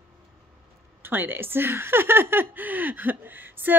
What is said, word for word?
twenty days. So